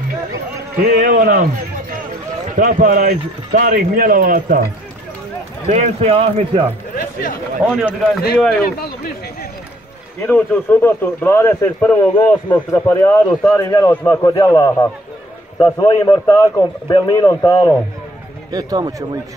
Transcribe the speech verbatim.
I evo nam trapara iz starih Mljelovaca, Šemsi Ahmića. Oni organiziraju iduću subotu dvadeset prvog osmog traparijadu u Starim Mljelovcima kod Jalaha sa svojim ortakom Belminom Talom. E, tamo ćemo ići.